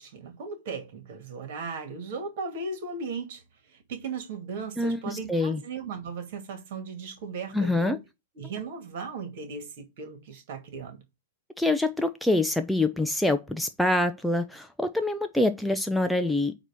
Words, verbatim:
rotina, como técnicas, horários ou talvez o ambiente. Pequenas mudanças Hum, podem sei. trazer uma nova sensação de descoberta Aham. e renovar o interesse pelo que está criando. É que eu já troquei, sabia, o pincel por espátula, ou também mudei a trilha sonora ali.